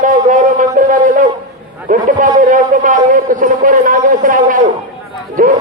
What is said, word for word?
గౌరవ మంత్రి గారు గుట్టుపాటి రవికుమార్ కుశలపూరి నాగేశ్వరరావు గారు